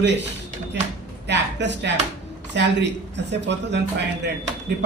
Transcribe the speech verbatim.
Suresh, okay, tag plus tag, salary, let's say four thousand five hundred.